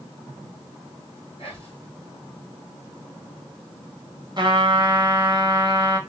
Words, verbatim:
Uh...